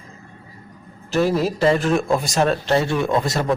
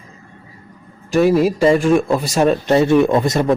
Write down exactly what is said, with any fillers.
trainee territory officer territory officer